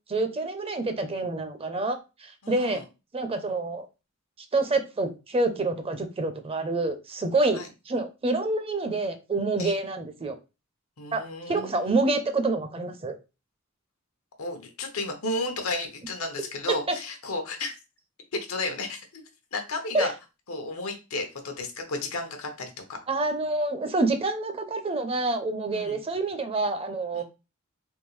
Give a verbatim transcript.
じゅうきゅうねんぐらいに出たゲームなのかな。で、なんかその、いちセットきゅうキロとかじゅっキロとかある、すごい、はい、いろんな意味で重ゲーなんですよ。あ、ひろこさん、重ゲーって言葉わかります？おちょっと今、うーんとか言ってたんですけど、こう、適当だよね。中身がこう重いってことですか？こう時間かかったりとか。あの、そう、時間がかかるのが重ゲーで、うん、そういう意味では、あの、